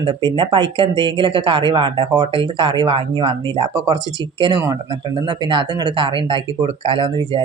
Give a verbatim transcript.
ഉണ്ട്. പിന്നെ പൈക്ക് എന്തെങ്കിലുമൊക്കെ കറി വേണ്ട, ഹോട്ടലിൽ നിന്ന് കറി വാങ്ങി വന്നില്ല, അപ്പോൾ കുറച്ച് ചിക്കനും കൊണ്ടുവന്നിട്ടുണ്ട്. എന്നാൽ പിന്നെ അതും ഇങ്ങോട്ട് കറി ഉണ്ടാക്കി കൊടുക്കാമല്ലോ എന്ന് വിചാരിച്ചു.